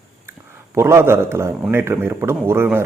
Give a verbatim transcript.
பொருளாதாரத்தில் முன்னேற்றம் ஏற்படும். உறவினர்